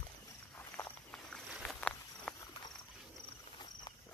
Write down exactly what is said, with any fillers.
(no speech)